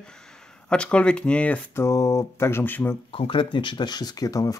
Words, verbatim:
aczkolwiek nie jest to tak, że musimy konkretnie czytać wszystkie tomy w